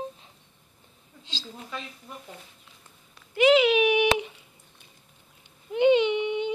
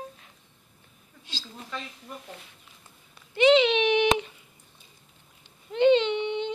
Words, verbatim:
Ih.